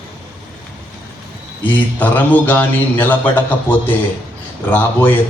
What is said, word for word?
ఈ తరము గాని నిలబడకపోతే రాబోయే